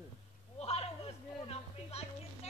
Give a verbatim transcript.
What was going on me like you